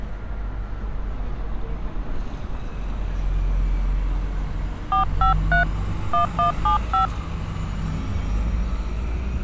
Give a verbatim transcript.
(no speech)